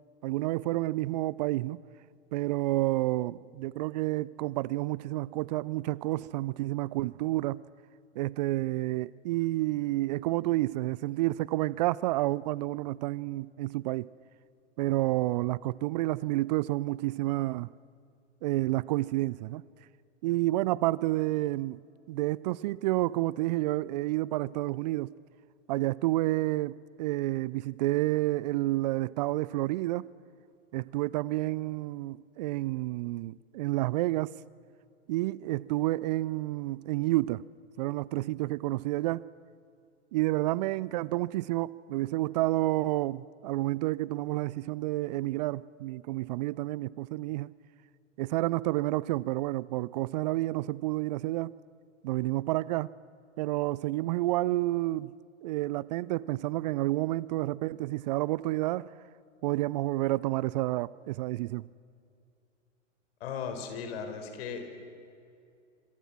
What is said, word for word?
alguna vez fueron el mismo país, ¿no? Pero yo creo que compartimos muchísimas cosas, muchas cosas, muchísima cultura. Este, y es como tú dices, es sentirse como en casa, aun cuando uno no está en, en su país. Pero las costumbres y las similitudes son muchísimas, eh, las coincidencias, ¿no? Y bueno, aparte de, de estos sitios, como te dije, yo he ido para Estados Unidos. Allá estuve, eh, visité el, el estado de Florida, estuve también en, en Las Vegas y estuve en, en Utah. Fueron los tres sitios que conocí allá. Y de verdad me encantó muchísimo. Me hubiese gustado, al momento de que tomamos la decisión de emigrar, mi- con mi familia también, mi esposa y mi hija, esa era nuestra primera opción, pero bueno, por cosas de la vida no se pudo ir hacia allá. Nos vinimos para acá, pero seguimos igual, eh, latentes, pensando que en algún momento, de repente, si se da la oportunidad, podríamos volver a tomar esa, esa decisión. Oh, sí, la verdad es que